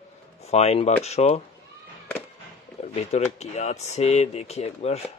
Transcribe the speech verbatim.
Fine বাক্স, ভিতরে কি আছে দেখি একবার।